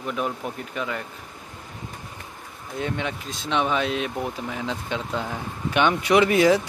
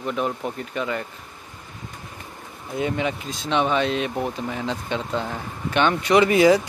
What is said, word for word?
Double pocket का rack. ये मेरा कृष्णा भाई ये बहुत मेहनत करता है, काम चोर भी है